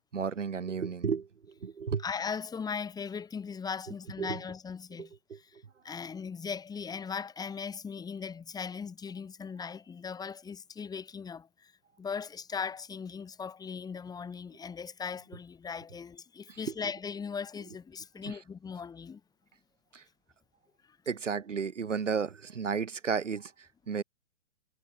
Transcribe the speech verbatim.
morning and evening. I also my favorite thing is watching sunrise or sunset. And exactly, and what amazes me in the silence during sunrise, the world is still waking up. Birds start singing softly in the morning, and the sky slowly brightens. It feels like the universe is whispering good morning. Exactly. Even the night sky is